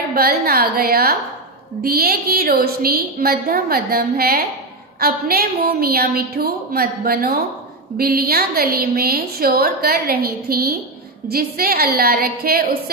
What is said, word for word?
Bulb आ गया, दिए की रोशनी मध्यम मध्यम है, अपने मुंह मियाँ मिठू मत बनो। बिल्लियाँ गली में शोर कर रही थीं, जिससे अल्लाह रखे उससे